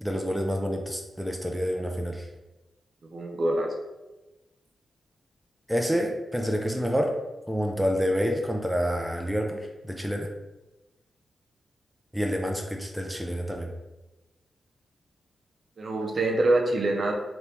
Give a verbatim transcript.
De los goles más bonitos de la historia de una final. Un golazo. Ese pensaría que es el mejor, junto al de Bale contra Liverpool, de chilena. Y el de Mandzukic del chilena también. Pero usted entre la chilena